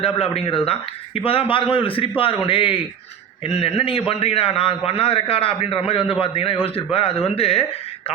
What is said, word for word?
அப்படிங்கிறது தான். இப்போ தான் பார்க்கும்போது இவ்வளோ சிரிப்பாக இருக்கும். டேய் என்ன என்ன நீங்கள் பண்ணுறீங்கடா, நான் பண்ணாத ரெக்கார்டா அப்படின்ற மாதிரி வந்து பார்த்தீங்கன்னா யோசிச்சிருப்பார். அது வந்து